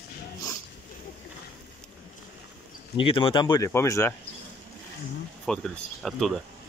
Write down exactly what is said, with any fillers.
Никита, мы там были, помнишь, да? Угу. Фоткались оттуда.